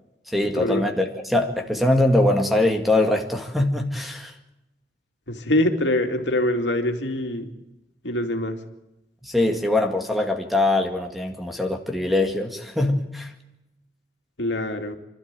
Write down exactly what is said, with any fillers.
Sí, totalmente. Especia- especialmente entre Buenos Aires y todo el resto. Sí, entre, entre Buenos Aires y, y los demás. Sí, sí, bueno, por ser la capital y bueno, tienen como ciertos privilegios. Claro.